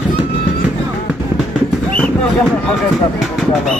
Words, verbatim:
Jangan agak satu salah.